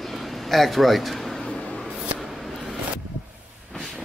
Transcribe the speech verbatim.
Act right.